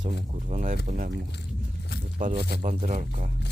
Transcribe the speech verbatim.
Czemu kurwa najebonemu wypadła ta banderolka?